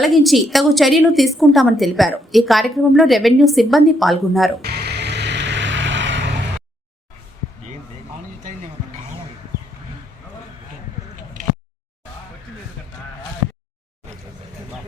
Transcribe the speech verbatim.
తొలగించి తగు చర్యలు తీసుకుంటామని తెలిపారు. ఈ కార్యక్రమంలో రెవెన్యూ సిబ్బంది పాల్గొన్నారు.